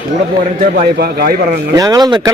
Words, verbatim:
ഞങ്ങൾ